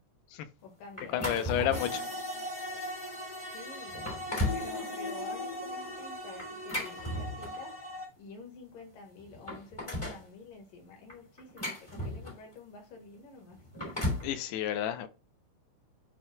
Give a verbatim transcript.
Que cuando eso era mucho. Y un cincuenta mil o un sesenta mil encima es muchísimo. Te conviene comprarte un vaso lindo nomás. Y sí, ¿verdad?